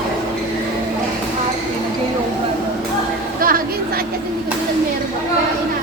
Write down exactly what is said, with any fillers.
Kahagin, saan kasi hindi ko sila meron.